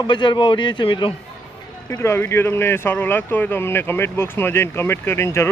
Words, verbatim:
બજાર ભાવ રહે છે મિત્રો મિત્રો આ વિડીયો તમને સારો લાગતો હોય તો અમને કમેન્ટ બોક્સમાં જઈને કમેન્ટ કરીને જરૂર